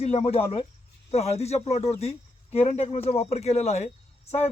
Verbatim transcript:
जिल्ह्यामध्ये आलोय तर हळदीच्या प्लॉटवरती केरन टेक्नॉलॉजीचा वापर केलेला आहे. साहेब